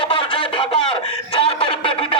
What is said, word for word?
পর্যায়ে থাকার যার পরিপ্রেক্ষিতে